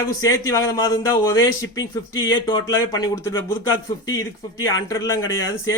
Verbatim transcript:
சேர்த்து வாங்குற மாதிரி இருந்தால் ஒரே ஷிப்பிங் ஃபிஃப்டி ஏ டோட்டலாகவே பண்ணி கொடுத்துருவேன். புதுக்காக்கு ஃபிஃப்டி, இதுக்கு ஃபிஃப்டி, ஹண்ட்ரட்லாம் கிடையாது.